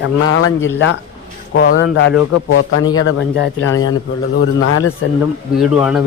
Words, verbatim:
എറണാകുളം ജില്ല കോതമംഗലം താലൂക്ക് പോത്താനിക്കാട് പഞ്ചായത്തിലാണ് ഞാനിപ്പോൾ ഉള്ളത്. ഒരു നാല് സെൻറ്റും വീടുമാണ്.